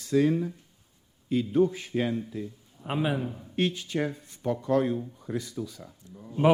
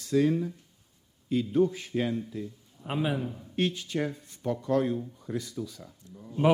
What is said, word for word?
Syn i Duch Święty. Amen. Idźcie w pokoju Chrystusa.